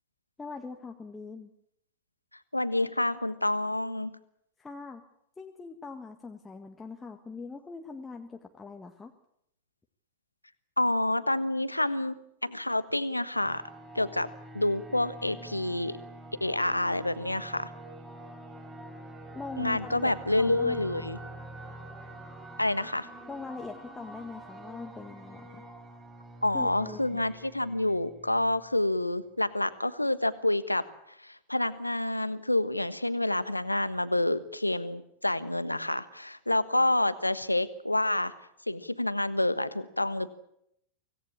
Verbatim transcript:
สวัสดีค่ะคุณบีมสวัสดีค่ะคุณตองค่ะจริงๆตองอ่ะสงสัยเหมือนกันค่ะคุณบีมว่าคุณบีมทำงานเกี่ยวกับอะไรเหรอคะอ๋อตอนนี้ทำ accounting อะค่ะเกี่ยวกับดูพวก เอ พี เอ อาร์ ออาร์อะไรแบบเนี้ยค่ะลงงานละเอียดงานก็แบบเรให้ฟังได้ื่ไหมคะอยๆอะไรนะคะ ลงรายละเอียดให้ตองได้ไหมคะว่ามันเป็นยังไงเหรอคะอ๋อคืออะไรคืองานที่ทำอยู่ก็คือหลักๆก็คือจะคุยกับพนักงานคืออย่างเช่นเวลาพนักงานมาเบิกเคลมจ่ายเงินนะคะเราก็จะเช็คว่าสิ่งที่พนักงานเบิกอะถูกต้องหรือ